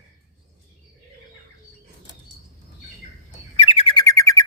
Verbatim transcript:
(no speech)